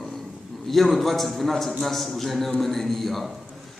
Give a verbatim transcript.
Євро двадцять дванадцять нас вже не омине ніяк.